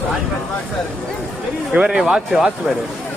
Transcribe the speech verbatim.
இவர் watch watch பேரு